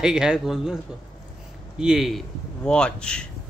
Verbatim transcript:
क्या है, खोल दो इसको। ये वॉच